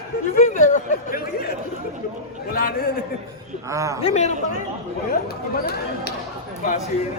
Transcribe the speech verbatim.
You've been there, right? Hell yeah. Wala na yun. Ah. Hindi, meron pa rin. Iba na. Klase yun.